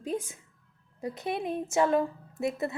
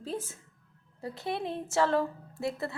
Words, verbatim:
Piece তো খেয়ে নিই, চলো দেখতে থাক।